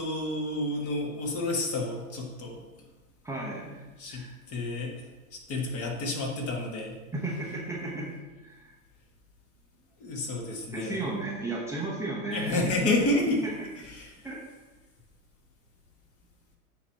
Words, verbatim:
の恐ろしさをちょっと知って知ってるとかやってしまってたのでそうですね。ですよね。やっちゃいますよね。